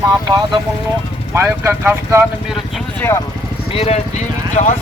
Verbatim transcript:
మా పాదములను మా యొక్క కష్టాన్ని మీరు చూశారు, మీరే దీవించి